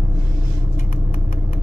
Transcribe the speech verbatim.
(no speech)